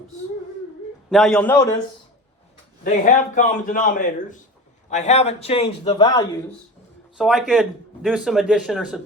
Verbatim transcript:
Now you'll notice they have common denominators. I haven't changed the values, so I could do some addition or subtraction.